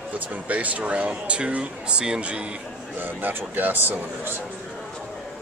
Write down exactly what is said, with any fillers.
that's been based around two C N G uh, natural gas cylinders.